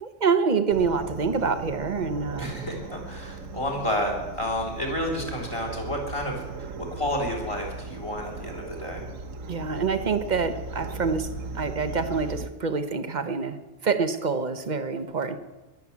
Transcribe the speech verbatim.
Yeah, you've given me a lot to think about here, and uh, Well, I'm glad. Um, it really just comes down to what kind of what quality of life do you want at the end of the day? yeah, and I think that I, from this, I, I definitely just really think having a fitness goal is very important.